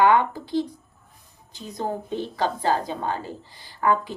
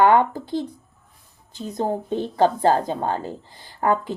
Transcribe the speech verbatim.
आपकी चीज़ों पे कब्जा जमा ले, आपकी